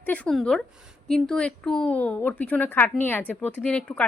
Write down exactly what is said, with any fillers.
দেখতে সুন্দর, কিন্তু একটু ওর পিছনে খাটনি আছে, প্রতিদিন একটু